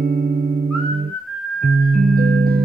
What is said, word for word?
(no speech)